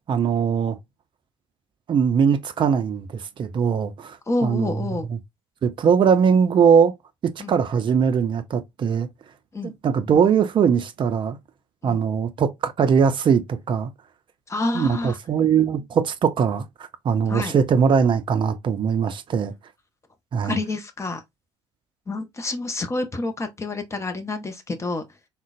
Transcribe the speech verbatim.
あの、身につかないんですけど、おあうおうおう。の、そういうプログラミングを一からうん、始めるにあたって、うん、なんかどういうふうにしたら、うん。あの、取っかかりやすいとか、なんかあそういうコツとか、ああ、の、はい。教えてもらえないかなと思いまして、はい。あれですか。まあ私もすごいプロかって言われたらあれなんですけど、